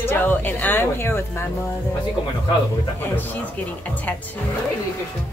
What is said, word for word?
Joe, and I'm here with my mother, and she's getting a tattoo.